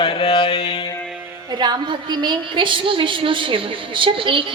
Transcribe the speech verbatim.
राम भक्ति में कृष्ण विष्णु शिव शिव एक